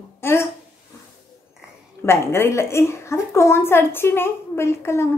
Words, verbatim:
ഭയങ്കര ഇല്ല. അത് ടോൺസ് അടിച്ചിനെ വലിക്കല്ല.